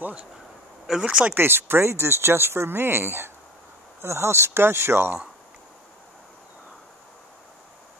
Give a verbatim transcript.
What? It looks like they sprayed this just for me. How special.